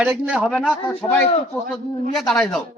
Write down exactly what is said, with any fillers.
এটা কিনে হবে না, সবাই একটু প্রস্তুতি নিয়ে দাঁড়ায় যাও।